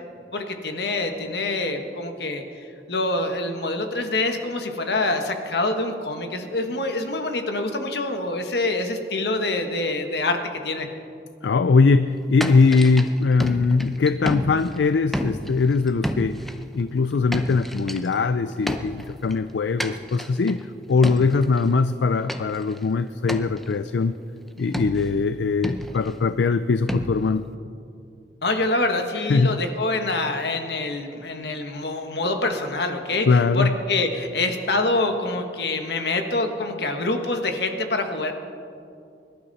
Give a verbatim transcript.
porque tiene, tiene como que lo, el modelo tres D es como si fuera sacado de un cómic. Es, es muy, es muy bonito. Me gusta mucho ese, ese estilo de, de, de arte que tiene. Ah, oye, y, y um, ¿qué tan fan eres? Este, ¿Eres de los que incluso se meten a comunidades y, y cambian juegos, cosas así? ¿O lo dejas nada más para, para los momentos ahí de recreación y, y de eh, para trapear el piso con tu hermano? No, yo la verdad sí lo dejo en, la- en el, en el mo- modo personal, ¿ok? Claro. Porque he estado como que me meto como que a grupos de gente para jugar